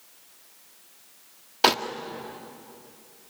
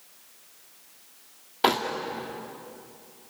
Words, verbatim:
(no speech)